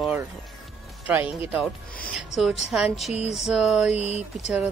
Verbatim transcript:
or trying it out. So Sanchi's uh, ee picture